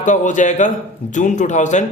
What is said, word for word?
आपका हो जाएगा जून टू थाउजेंड